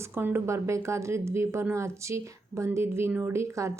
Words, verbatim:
ಮುಗಿಸ್ಕೊಂಡು ಬರಬೇಕಾದ್ರೆ ದ್ವೀಪನೂ ಹಚ್ಚಿ ಬಂದಿದ್ವಿ ನೋಡಿ. ಕಾರ್ತಿಕ್